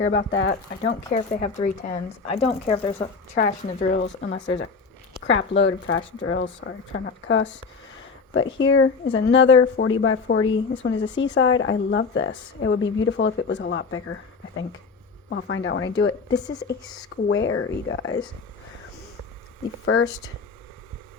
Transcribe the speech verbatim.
care about that. I don't care if they have three tens. I don't care if there's a trash in the drills unless there's a crap load of trash in drills. Sorry, try not to cuss. But here is another forty by forty. This one is a Seaside. I love this. It would be beautiful if it was a lot bigger, I think. I'll find out when I do it. This is a square, you guys. The first